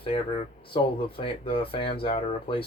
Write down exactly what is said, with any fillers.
they ever sold the fa- the fans out or replaced